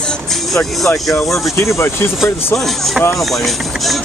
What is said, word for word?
It's like, it's like uh, wearing a bikini, but she's afraid of the sun. Well, I don't blame you.